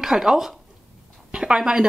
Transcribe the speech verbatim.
halt auch einmal in der